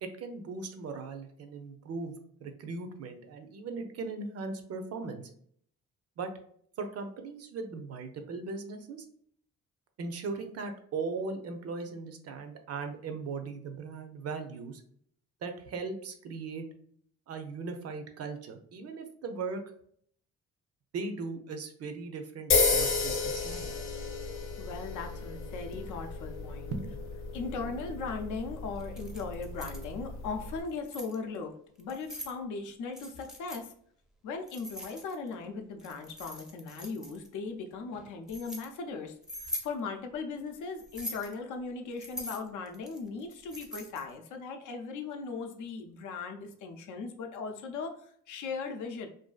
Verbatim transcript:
It can boost morale, it can improve recruitment, and even it can enhance performance. But for companies with multiple businesses, ensuring that all employees understand and embody the brand values that helps create a unified culture, even if the work they do is very different across business lines. Well, that's a very thoughtful point. Internal branding or employer branding often gets overlooked, but it's foundational to success. When employees are aligned with the brand's promise and values, they become authentic ambassadors. For multiple businesses, internal communication about branding needs to be precise so that everyone knows the brand distinctions but also the shared vision.